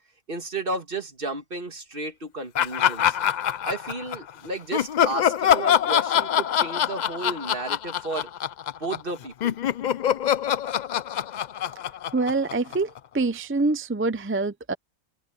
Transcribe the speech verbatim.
instead of just jumping straight to conclusions. I feel like just asking one question could change the whole narrative for both the people. Well, I feel patience would help